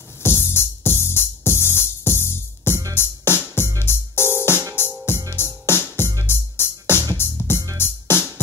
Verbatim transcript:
(no speech)